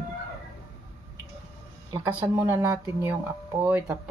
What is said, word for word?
Lakasan muna natin yung apoy. Tapos